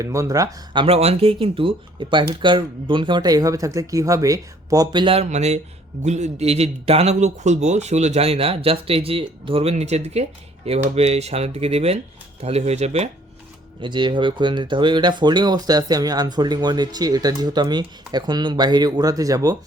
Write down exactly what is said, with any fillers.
বন্ধুরা আমরা অনেকেই কিন্তু প্রাইভেট কার ড্রোন ক্যামেরাটা এভাবে থাকলে কীভাবে পপুলার মানে এই যে ডানাগুলো খুলবো সেগুলো জানি না। জাস্ট এই যে ধরবেন নিচের দিকে, এভাবে সামনের দিকে দেবেন, তাহলে হয়ে যাবে। এই যে এভাবে খুলে নিতে হবে। এটা ফোল্ডিং অবস্থায় আছে, আমি আনফোল্ডিং করে নিচ্ছি। এটা যেহেতু আমি এখন বাইরে উড়াতে যাব,